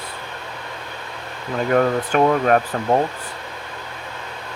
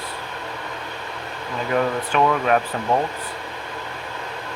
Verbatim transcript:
I'm going to go to the store, grab some bolts.